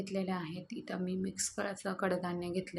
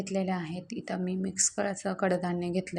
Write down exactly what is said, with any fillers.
घेतलेले आहेत. इथं मी मिक्स करायचं कडधान्य घेतलं